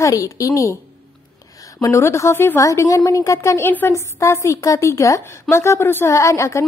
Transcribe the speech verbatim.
hari ini. Menurut Hovifah, dengan meningkatkan investasi K tiga, maka perusahaan akan